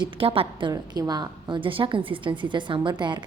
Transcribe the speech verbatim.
जितक्या पातळ किंवा जशा कन्सिस्टन्सीचं सांबर तयार